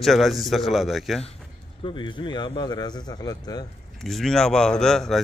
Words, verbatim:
Necha razista qiladi aka? Ko'p yuz ming ham bag'ida razista qiladi-da. yuz ming ham bag'ida